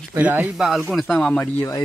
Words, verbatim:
Espera aí, alguns estão amarillos.